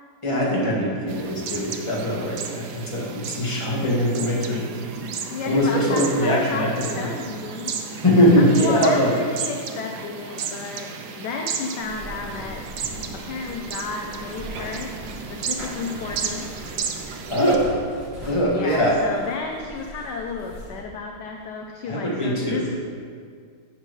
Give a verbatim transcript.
Yeah, I think I need to think those too. Definitely. It's uh, some shocking information. Almost a sort of reaction after. Yeah. Then she found out that apparently God made her specifically for him. Uh, oh, yeah, yeah. So then she was kind of a little upset about that though, because she was like, so this,